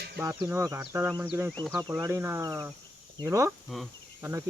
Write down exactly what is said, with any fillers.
બાફીને હવે કાઢતા હતા મને કીધું ચોખા પલાળીને મેલો અને